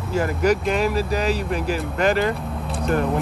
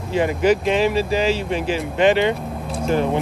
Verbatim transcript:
You had a good game today. You've been getting better. So when